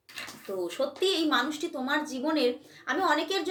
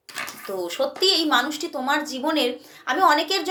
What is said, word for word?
তো সত্যি এই মানুষটি তোমার জীবনের, আমি অনেকের